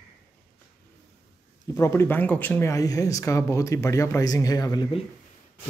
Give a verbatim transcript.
ये property bank auction में आई है, इसका बहुत ही बढ़िया प्राइसिंग है अवेलेबल।